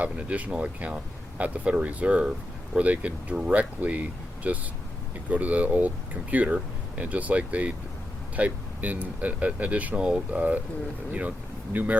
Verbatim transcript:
have an additional account at the Federal Reserve where they can directly just go to the old computer and just like they type in a, a additional, uh, mm-hmm. you know, numeric